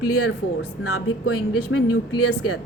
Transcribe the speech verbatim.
Nuclear force, नाभिक को English में न्यूक्लियस कहते हैं।